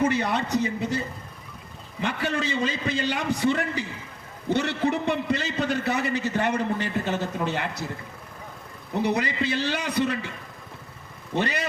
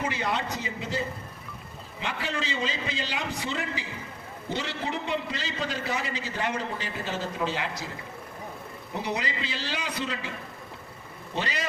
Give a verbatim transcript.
கூடிய ஆட்சி என்பது மக்களுடைய உழைப்பை எல்லாம் சுரண்டி ஒரு குடும்பம் பிழைப்பதற்காக இன்னைக்கு திராவிட முன்னேற்ற கழகத்தினுடைய ஆட்சி இருக்கு. உங்க உழைப்பை எல்லாம் சுரண்டி ஒரே